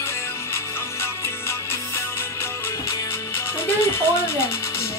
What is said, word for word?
I'm doing all of them.